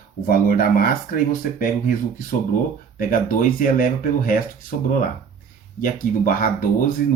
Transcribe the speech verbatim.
o valor da máscara e você pega o resultado que sobrou, pega dois e eleva pelo resto que sobrou lá. E aqui no barra doze,